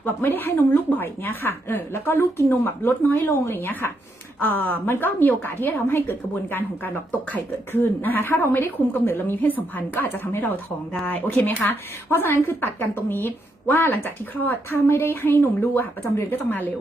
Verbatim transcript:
แบบไม่ได้ให้นมลูกบ่อยเนี้ยค่ะเออแล้วก็ลูกกินนมแบบลดน้อยลงอะไรเงี้ยค่ะเอ่อมันก็มีโอกาสที่จะทำให้เกิดกระบวนการของการแบบตกไข่เกิดขึ้นนะคะถ้าเราไม่ได้คุมกำเนิดเรามีเพศสัมพันธ์ก็อาจจะทำให้เราท้องได้โอเคไหมคะเพราะฉะนั้นคือตัดกันตรงนี้ว่าหลังจากที่คลอดถ้าไม่ได้ให้นมลูกค่ะประจำเดือนก็จะมาเร็ว